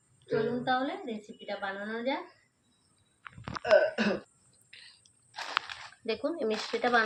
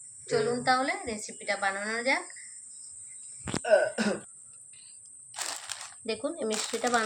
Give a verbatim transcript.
চলুন তাহলে রেসিপিটা বানানো যাক। দেখুন এই মিষ্টিটা